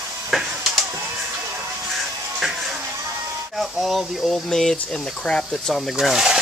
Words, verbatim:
Out all the old maids and the crap that's on the ground.